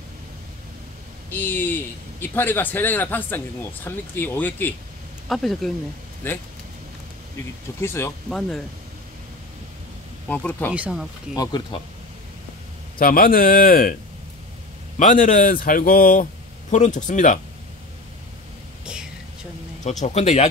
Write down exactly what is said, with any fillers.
이 이파리가 세 장이나 다섯 장 경우 삼백기, 오백기 앞에 적혀있네. 네? 여기 적혀있어요. 마늘. 어 그렇다. 이상합기. 어 그렇다. 자 마늘. 마늘은 살고 풀은 적습니다. 좋네. 좋죠. 근데 약